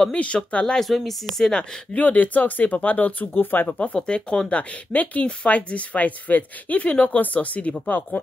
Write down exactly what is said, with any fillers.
For me, Doctor Lies when me see say na Leo they talk say Papa don't to go fight. Papa for take calm down. Make him fight this fight first. If you not can succeed, the Papa will come